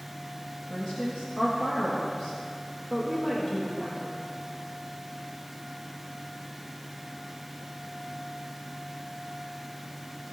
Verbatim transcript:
For instance, our fire alarms. But we might do it that way.